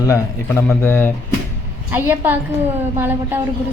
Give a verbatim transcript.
இல்லை இப்போ நம்ம இந்த ஐயப்பாவுக்கு மாலை போட்டால் அவர் குரு